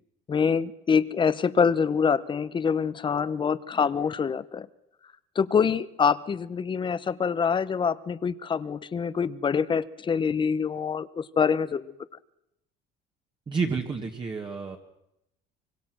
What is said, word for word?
में एक ऐसे पल ज़रूर आते हैं कि जब इंसान बहुत खामोश हो जाता है। तो कोई आपकी ज़िंदगी में ऐसा पल रहा है जब आपने कोई खामोशी में कोई बड़े फैसले ले लिए हों और उस बारे में ज़रूर बताएँ? जी, बिल्कुल देखिए अ